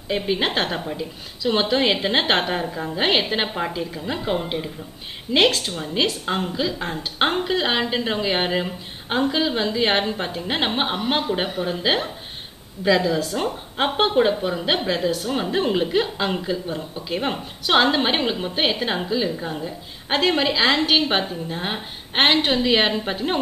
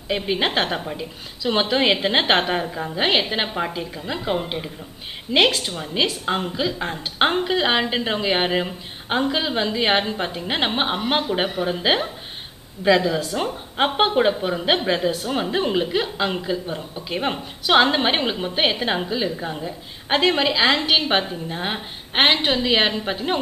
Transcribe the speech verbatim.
எப்படின்னா தாத்தா பாட்டி. ஸோ மொத்தம் எத்தனை தாத்தா இருக்காங்க, எத்தனை பாட்டி இருக்காங்க கவுண்ட் எடுக்கணும். Next one his uncle and. Uncle ஆண்ட்ன்றவங்க யாரு? அங்கிள் வந்து யாருன்னு பார்த்தீங்கன்னா நம்ம அம்மா கூட பிறந்த பிரதர்ஸும் அப்பா கூட பிறந்த பிரதர்ஸும் வந்து உங்களுக்கு அங்கிள் வரும். ஓகேவா? ஸோ அந்த மாதிரி உங்களுக்கு மொத்தம் எத்தனை அங்கிள் இருக்காங்க. அதே மாதிரி ஆன்டின்னு பார்த்தீங்கன்னா ஆண்ட் வந்து யாருன்னு பார்த்தீங்கன்னா